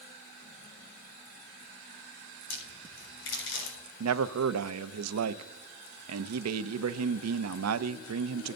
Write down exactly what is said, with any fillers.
Never heard I of his like. And he bade Ibrahim bin al-Mahdi bring him to